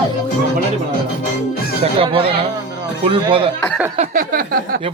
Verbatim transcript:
சக்கா போதை ஃபுல் போதை